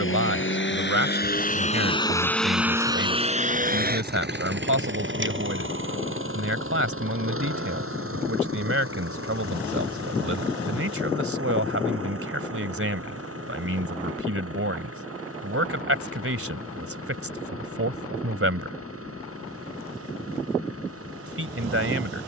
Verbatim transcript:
lives the rashness inherent in these dangerous advances. These mishaps are impossible to be avoided, and they are classed among the details with which the Americans trouble themselves but little. The nature of the soil having been carefully examined by means of repeated borings, the work of excavation was fixed for the fourth of November. Feet in diameter,